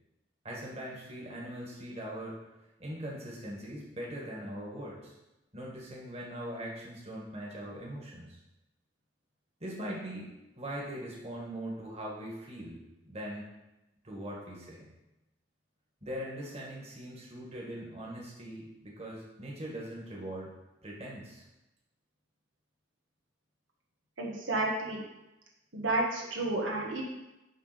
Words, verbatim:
I sometimes feel animals read our inconsistencies better than our words, noticing when our actions don't match our emotions. This might be why they respond more to how we feel than to what we say. Their understanding seems rooted in honesty because nature doesn't reward pretense. Exactly. That's true. And